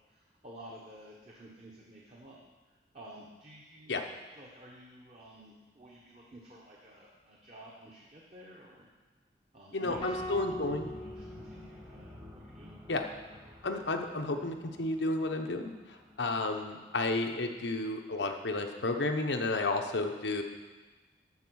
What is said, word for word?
a lot of the different things that may come up. Um, do Yeah. you like, are you, um, will you be looking for like a, a job once you get there, or um, You are know, you I'm just still hoping ongoing. to continue uh, what you're doing? Yeah. I'm I'm I'm hoping to continue doing what I'm doing. Um, I, uh, do a lot of freelance programming, and then I also do